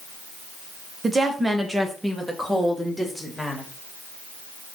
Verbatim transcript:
The deaf man addressed me with a cold and distant manner.